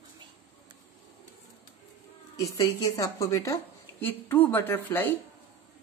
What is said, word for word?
इस तरीके से आपको बेटा ये टू बटरफ्लाई